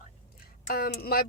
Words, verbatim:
Um, my